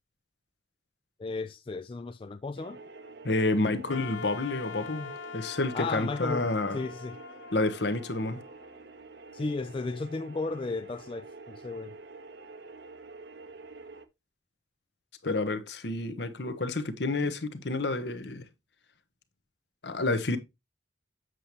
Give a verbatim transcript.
Este, ese no me suena. ¿Cómo se llama? Eh, Michael Bublé o Bubble es el que Ah, Michael Bublé. Sí, canta sí, sí. la de Fly Me to the Moon. Sí, este, de hecho tiene un cover de That's Life. No sé, güey. Espera a ver si Michael, ¿cuál es el que tiene? Es el que tiene la de. Ah, la de Fit.